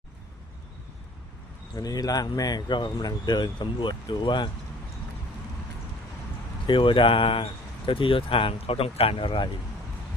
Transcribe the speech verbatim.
วันนี้ร่างแม่ก็กำลังเดินสำรวจดูว่าเทวดาเจ้าที่เจ้าทางเขาต้องการอะไร